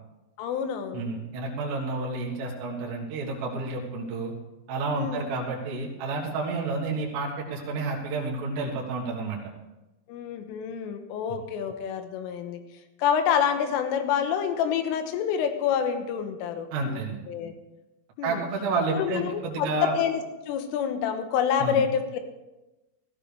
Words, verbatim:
అవునవును. హ్మ్. ఎనకమాల ఉన్నవాళ్ళు ఏం చేస్తా ఉంటారంటే, ఏదో కబుర్లు చెప్పుకుంటూ అలా ఉంటారు హ్మ్. కాబట్టి, అలాంటి సమయంలో నేను ఈ పాట పెట్టేసుకొని హ్యాపీగా వినుకుంటూ ఎళ్ళిపోతా ఉంటాననమాట. హుహు. హ్మ్. ఓకే. ఓకే. అర్థమైంది. కాబట్టి అలాంటి సందర్భాల్లో ఇంక మీకు నచ్చింది మీరెక్కువ వింటూ ఉంటారు. అంతే అండి. ఓకే. హ్మ్. కాకపోతే ఇప్పుడు వాళ్ళెప్పుడైతే మనం కొద్దిగా కొత్త ప్లేలిస్ట్ చూస్తూ ఉంటాము. హ్మ్. Collaborative play